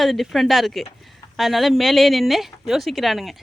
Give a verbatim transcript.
அது டிஃப்ரெண்ட்டாக இருக்குது. அதனால் மேலேயே நின்று யோசிக்கிறானுங்க.